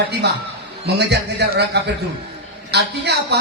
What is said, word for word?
mengejar-ngejar orang kafir dulu. Artinya apa?